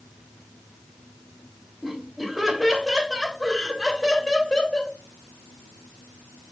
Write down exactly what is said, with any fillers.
(no speech)